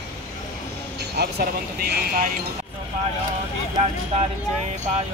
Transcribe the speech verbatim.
अब सर्वंत देवताय पायो दिव्यांतारिचे पायो